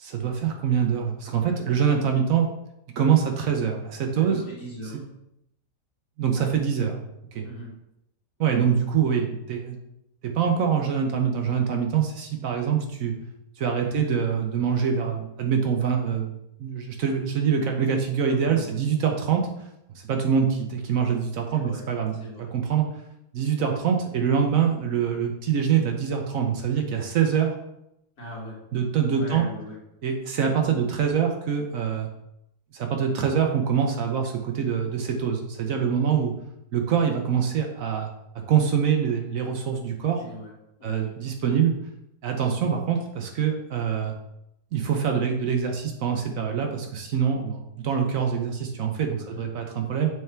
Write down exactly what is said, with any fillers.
Ça doit faire combien d'heures là? Parce qu'en fait, le jeûne intermittent, il commence à treize heures. À cette ose, dix c'est heures. donc ça fait dix heures. OK. Mmh mh. Ouais, donc du coup, oui, tu es tu es pas encore en jeûne intermittent. Jeûne intermittent, c'est si par exemple, tu tu arrêtais de de manger vers, admettons vingt, heu, je je te je te dis le cas le cas de figure idéal, c'est dix-huit heures trente. C'est pas tout le monde qui t qui mange à dix-huit heures trente, C'est mais c'est vrai, pas grave, c'est tu vas vrai. comprendre. dix-huit heures trente et le lendemain, le le petit déjeuner est à dix heures trente. Donc ça veut dire qu'il y a seize heures Ah ouais. de te de Ouais, temps ouais, ouais. et c'est à partir de treize heures que, heu, c'est à partir de treize heures qu'on commence à avoir ce côté de de cétose. C'est-à-dire le moment où le corps, il va commencer à à consommer les les ressources du corps, C'est vrai. heu, disponibles. Et attention par contre parce que, heu, il faut faire de l'ex de l'exercice pendant ces périodes-là parce que sinon, bon, dans l'occurrence l'exercice tu en fais donc ça devrait pas être un problème.